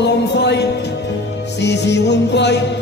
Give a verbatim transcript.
浪費，時時換季。